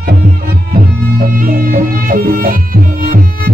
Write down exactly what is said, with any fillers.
(no speech)